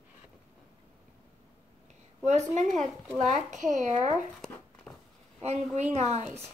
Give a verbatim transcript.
Rosamund has black hair and green eyes.